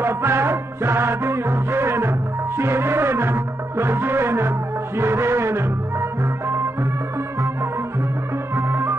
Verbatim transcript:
وفاء شادي وشينم شيرينم وشينم شيرينم